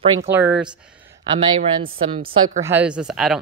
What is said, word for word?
sprinklers. I may run some soaker hoses. I don't